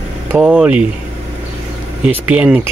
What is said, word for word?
Poli jest piękny.